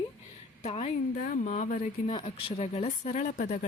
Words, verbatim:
ತಾ ಇಂದ ಮಾವರೆಗಿನ ಅಕ್ಷರಗಳ ಸರಳ ಪದಗಳ